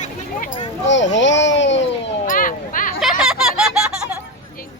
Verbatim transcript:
โอ้โหป้าป้า